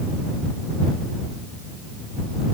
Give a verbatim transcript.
(no speech)